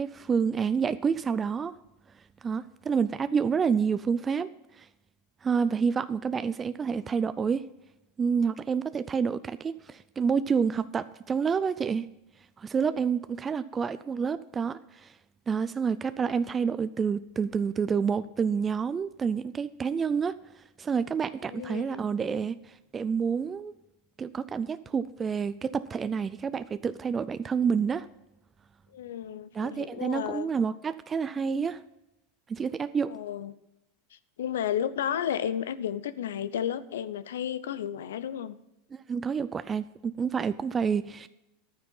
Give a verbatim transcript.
phương án giải quyết sau đó. Đó, tức là mình phải áp dụng rất là nhiều phương pháp. À, và hy vọng là các bạn sẽ có thể thay đổi, hoặc là em có thể thay đổi cả cái, cái môi trường học tập trong lớp á chị. Hồi xưa lớp em cũng khá là quậy, có một lớp đó. Đó, xong rồi các bạn em thay đổi từ từ từ từ từ một từng nhóm, từ những cái cá nhân á. Xong rồi các bạn cảm thấy là ờ để để muốn kiểu có cảm giác thuộc về cái tập thể này thì các bạn phải tự thay đổi bản thân mình đó. Ừ. Đó thì em thấy nó cũng là một cách khá là hay á, mình chỉ có thể áp dụng. Ừ. Nhưng mà lúc đó là em áp dụng cách này cho lớp em là thấy có hiệu quả đúng không? Có hiệu quả, cũng phải cũng phải